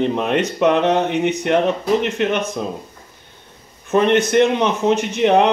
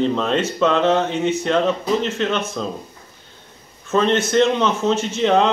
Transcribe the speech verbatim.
animais para iniciar a proliferação. Fornecer uma fonte de água